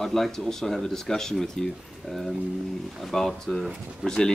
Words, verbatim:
I'd like to also have a discussion with you um, about uh, resilience.